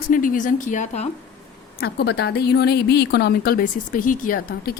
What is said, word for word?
ने डिवीज़न किया था, आपको बता दें इन्होंने भी इकोनॉमिकल बेसिस पे ही किया था, ठीक है।